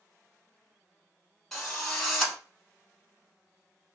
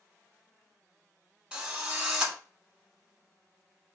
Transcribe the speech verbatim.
(no speech)